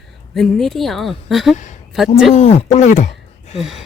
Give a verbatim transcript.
웬일이야. 봤지? 어머, 꼴락이다. 어.